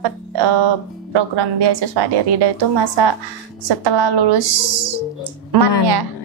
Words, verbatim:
uh, program beasiswa di Rida itu masa setelah lulus M A N ya.